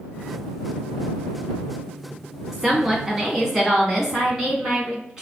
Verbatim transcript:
Somewhat amazed at all this, I made my retreat.